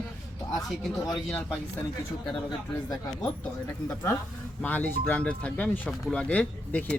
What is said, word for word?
তো আজকে কিন্তু অরিজিনাল পাকিস্তানি কিছু ক্যাটালগের ড্রেস দেখাবো। তো এটা কিন্তু আপনার মাহালিশ ব্র্যান্ডের থাকবে, আমি সবগুলো আগে দেখিয়ে